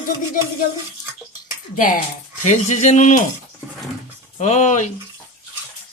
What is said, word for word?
জলদি জলদি জলদি দেখ খেলছে যে নুনু। ওই